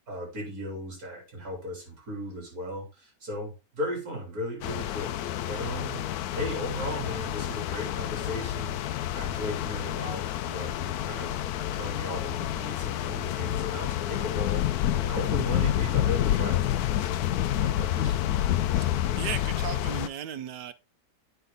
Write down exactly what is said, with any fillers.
uh, videos that can help us improve as well. So very fun, really, really good. But um, hey, overall, man, this is a great conversation. I enjoyed hearing about what you kind of talking about the recent changes that was announced for pickleball, and hopefully one day we can ever try. So I appreciate it. Yeah, good talking with you, man. And uh,